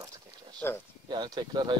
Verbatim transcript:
artık tekrar. Evet. Yani tekrar hayırlı